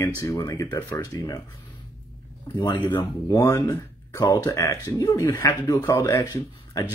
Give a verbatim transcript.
into when they get that first email. You want to give them one call to action. You don't even have to do a call to action. I just